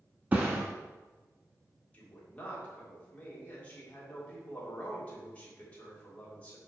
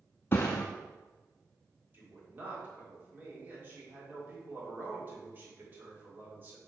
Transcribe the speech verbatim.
She would not go with me, and she had no people of her own to whom she could turn for love and support.